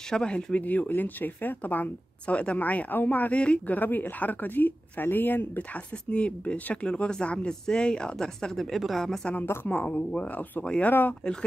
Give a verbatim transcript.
شبه الفيديو اللي انت شايفاه، طبعا سواء ده معايا او مع غيري. جربي الحركه دي فعليا بتحسسني بشكل الغرزه عامل ازاي، اقدر استخدم ابره مثلا ضخمه او او صغيره.